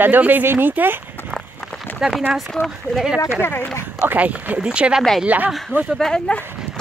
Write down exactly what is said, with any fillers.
Da dove venite? Da Binasco, lei è la Chiarella. Ok, diceva bella. Ah, molto bella.